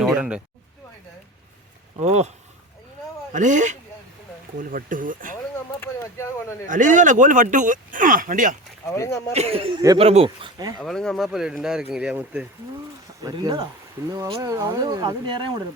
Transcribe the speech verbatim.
ഓ അലേ കോല് പട്ടു അലേ ഇതല്ല കോല് പട്ടു വണ്ടിയാ ഏ പ്രഭു അവളും അമ്മ പോലെ ഉണ്ടായിരിക്കും മുത്ത് പിന്നെ അത് നേരെ കൊണ്ടുവരും